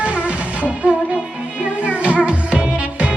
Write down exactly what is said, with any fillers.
(no speech)